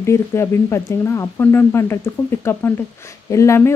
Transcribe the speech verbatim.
எப்படி இருக்குது அப்படின்னு பார்த்தீங்கன்னா அப் அண்ட் டவுன் பண்ணுறதுக்கும் பிக்கப் பண்ணுறது எல்லாமே